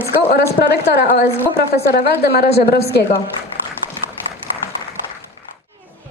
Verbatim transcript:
oraz prorektora O S W profesora Waldemara Żebrowskiego.